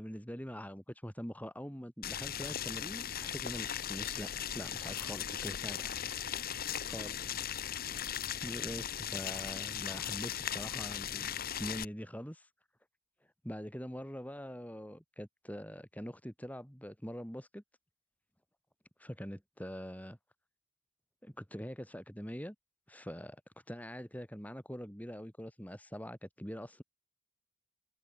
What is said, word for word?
بالنسبة لي ما ما كنتش مهتم خا أول ما دخلت بقى التمرين حسيت إن أنا مش مش لأ، لأ مش عايز خالص فعلًا، خالص. فما حبيتش بصراحة الدنيا دي خالص. بعد كده مرّة بقى كانت كان أختي بتلعب بتتمرّن باسكت، فكانت كنت هي كانت في أكاديمية، فكنت أنا قاعد كده كان معانا كورة كبيرة أوي، كورة مقاس سبعة كانت كبيرة أصلًا